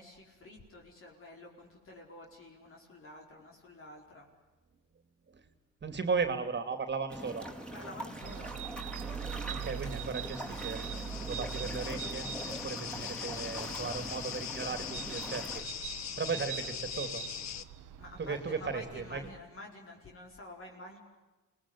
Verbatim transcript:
fritto di cervello con tutte le voci una sull'altra, una sull'altra. Non si muovevano però, no? Parlavano solo. Parlavano solo. Ok, quindi ancora gestite dotati per le orecchie, oppure bisognerebbe trovare un modo per ignorare tutti gli oggetti. Però poi sarebbe dissettoso. Tu che, tu che faresti? Vai in bagno, immaginati, non so, vai in bagno.